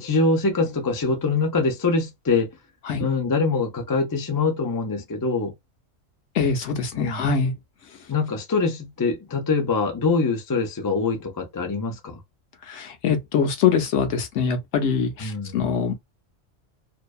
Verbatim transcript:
日常生活とか仕事の中でストレスって、はい。うん、誰もが抱えてしまうと思うんですけど、ええ、そうですね、はい。なんかストレスって、例えばどういうストレスが多いとかってありますか？えっと、ストレスはですね、やっぱりうん。その